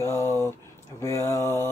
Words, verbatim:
Real, real.